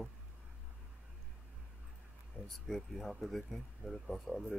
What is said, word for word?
इसके यहाँ पे देखें मेरे पास ऑलरेडी